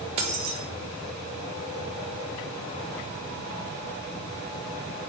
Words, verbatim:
(no speech)